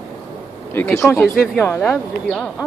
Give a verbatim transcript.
Et mais quand je les ai vus en live, je dis ah, ah